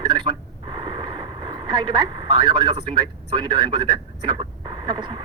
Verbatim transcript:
The next one. Hyderabad. Uh, Hyderabad is also spring right, so we need to end positive Singapore. Okay, sir.